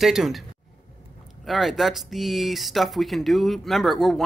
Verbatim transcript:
Stay tuned. Alright, that's the stuff we can do. Remember, we're one